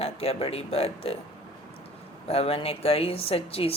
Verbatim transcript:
क्या बड़ी बात है। बाबा ने कहा ये सच्ची